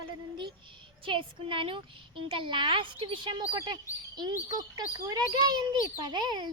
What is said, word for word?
నుండి చేసుకున్నాను. ఇంకా లాస్ట్ విషయం ఒకటి, ఇంకొక కూరగాయ ఉంది, పదే